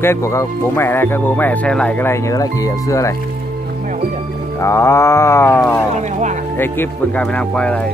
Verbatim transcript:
Kết của các bố mẹ này, các bố mẹ xem lại cái này nhớ lại kỷ niệm xưa này. Đó. Ekip Vân Cam Việt Nam quay lại.